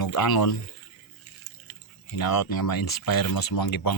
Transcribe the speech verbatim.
ug angon hinaot nga ma-inspire mo sa mga gipang